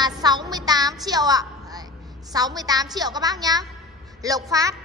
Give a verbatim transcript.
sáu mươi tám triệu ạ. Đấy, sáu mươi tám triệu các bác nhá. Lộc Phát